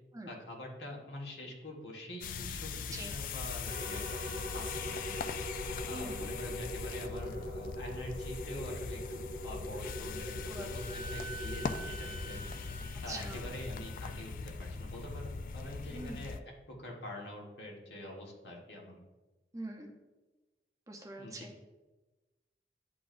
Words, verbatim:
আ হুম। খাবারটা মানে শেষ করব সেই জি। প্রক্রিয়া বা আসলে পাচ্ছি না। আ মনে করেন যে একেবারে আমার আ এনার্জিতেও আসলে একটু আ বড় ধরনের একটা প্রভাব প্রভাব ফেলছে দিয়েছে যেটা আসলে আ আচ্ছা। একেবারেই আমি কাটিয়ে উঠতে পারছি না। বলতে পার পারেন যে হুম। এখানে এক প্রকার বার্ন আউট এর যে অবস্থা আরকি আমার। হুম, বুঝতে উম পেরেছি। জি।